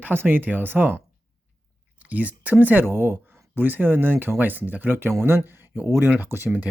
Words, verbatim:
파손이 되어서 이 틈새로 물이 새어있는 경우가 있습니다. 그럴 경우는 이 오링을 바꾸시면 돼요.